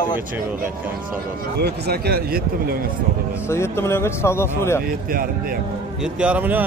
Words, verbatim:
Qanchaga bo'layotgan savdosi? Bu aka yetti millionga savdolar. yetti milliongacha savdosi bo'lyapti. yetti yarim deyapti. yetti yarim million